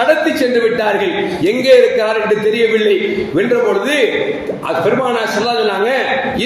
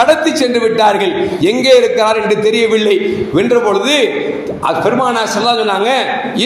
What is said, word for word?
கடத்தி சென்று விட்டார்கள். எங்கே இருக்கிறார் என்று தெரியவில்லை. வென்ற பொழுது பெருமானார் ஸல்லல்லாஹு அலைஹி வஸல்லம் சொன்னாங்க,